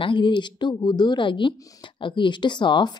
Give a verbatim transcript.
ಚೆನ್ನಾಗಿದೆ, ಎಷ್ಟು ಉದುರಾಗಿ ಹಾಗೂ ಎಷ್ಟು ಸಾಫ್ಟ್